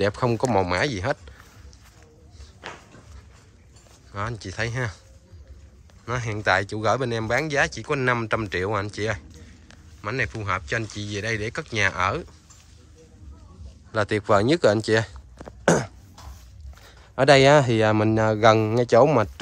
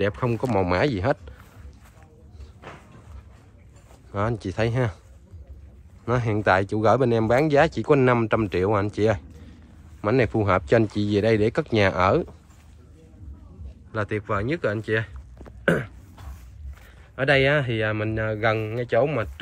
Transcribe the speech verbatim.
Đẹp không có màu mã gì hết. Đó, anh chị thấy ha. Nó hiện tại chủ gửi bên em bán giá chỉ có năm trăm triệu à anh chị ơi. Mảnh này phù hợp cho anh chị về đây để cất nhà ở là tuyệt vời nhất rồi anh chị ơi. Ở đây á, thì mình gần ngay chỗ mà